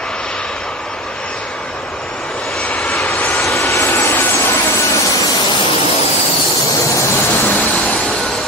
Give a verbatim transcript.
(no speech)